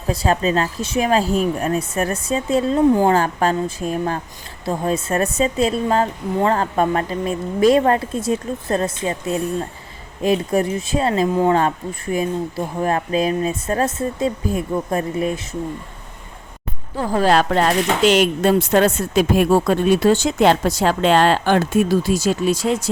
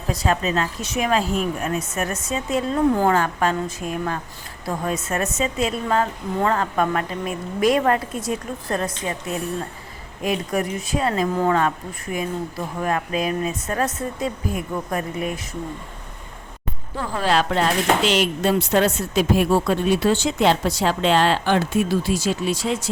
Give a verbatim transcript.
પછી આપણે નાખીશું એમાં હિંગ અને સરસિયા તેલનું મોણ આપવાનું છે એમાં. તો હવે સરસિયા તેલમાં મોણ આપવા માટે મેં બે વાટકી જેટલું સરસિયા તેલ એડ કર્યું છે અને મોણ આપું છું એનું. તો હવે આપણે એમને સરસ રીતે ભેગો કરી લઈશું. તો હવે આપણે આવી રીતે એકદમ સરસ રીતે ભેગો કરી લીધો છે. ત્યાર પછી આપણે આ અડધી દૂધી જેટલી છે